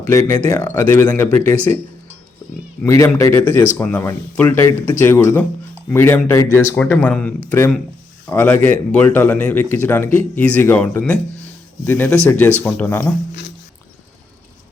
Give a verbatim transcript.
ప్లేట్ని అయితే అదే విధంగా పెట్టేసి మీడియం టైట్ అయితే చేసుకుందామండి. ఫుల్ టైట్ అయితే చేయకూడదు, మీడియం టైట్ చేసుకుంటే మనం ఫ్రేమ్ అలాగే బోల్టాలని ఎక్కించడానికి ఈజీగా ఉంటుంది. దీన్ని అయితే సెట్ చేసుకుంటున్నాను.